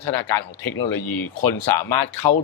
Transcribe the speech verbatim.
พัฒนาการของเทคโนโลยีคนสามารถเข้า